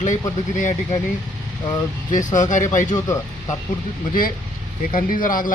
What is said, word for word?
कुठल्याही पद्धतीने या ठिकाणी जे सहकार्य पाहिजे होतं तात्पुरती म्हणजे एखादी जर आग